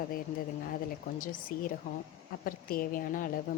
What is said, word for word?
அது இருந்ததுங்க. அதில் கொஞ்சம் சீரகம், அப்புறம் தேவையான அளவு